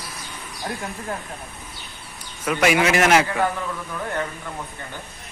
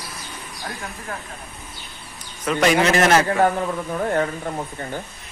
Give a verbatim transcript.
ಸ್ವಲ್ಪ ಹಿಂದ್ಗಡೆ ಹಾಕ್ತಾರೆ. ಎರಡು ಮೂರು ಸೆಕೆಂಡ್